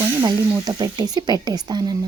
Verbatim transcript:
చేసుకొని మళ్ళీ మూత పెట్టేసి పెట్టేస్తానన్నమాట.